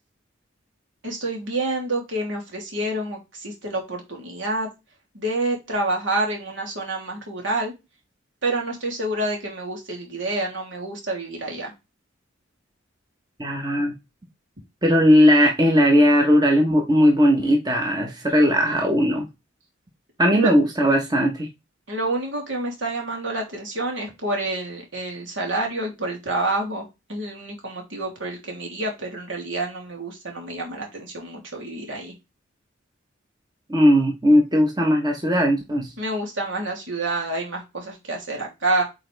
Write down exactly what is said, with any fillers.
Estoy viendo que me ofrecieron o existe la oportunidad de trabajar en una zona más rural, pero no estoy segura de que me guste la idea, no me gusta vivir allá. Ajá. Pero la, el área rural es mu- muy bonita, se relaja uno. A mí me Lo, gusta bastante. lo único que me está llamando la atención es por el, el salario y por el trabajo. Es el único motivo por el que me iría, pero en realidad no me gusta, no me llama la atención mucho vivir ahí. Mm, ¿te gusta más la ciudad entonces? Me gusta más la ciudad, hay más cosas que hacer acá.